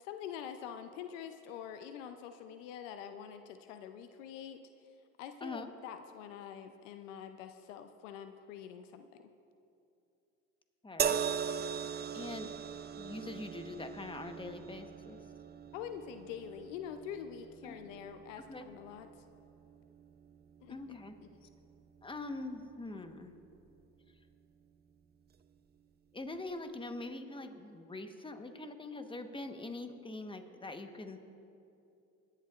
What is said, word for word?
something that I saw on Pinterest or even on social media that I wanted to try to recreate, I feel Uh-huh. like that's when I am my best self, when I'm creating something. Okay. And you said you do do that kinda on a daily basis? I wouldn't say daily, you know, through the week, here and there, as Okay. time allots. Okay. Um, hmm. Is there anything, like, you know, maybe even, like, recently kinda thing? Has there been anything, like, that you can